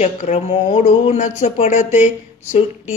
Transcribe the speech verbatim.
चक्रमोडूनच पडते सुट्टी